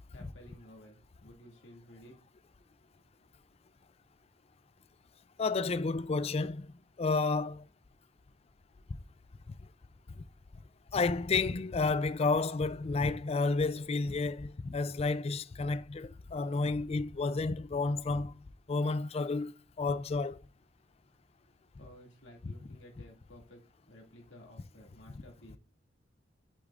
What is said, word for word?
Compelling novel. Would you still read it? Ah, that's a good question. Uh, I think uh, because but night I always feel a, a slight disconnected, uh, knowing it wasn't born from human struggle or joy. Oh, it's like looking at a perfect replica of a masterpiece.